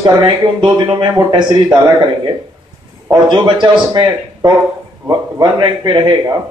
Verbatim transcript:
कर रहे हैं कि उन दो दिनों में हम वो टेस्ट सीरीज डाला करेंगे और जो बच्चा उसमें टॉप वन रैंक पे रहेगा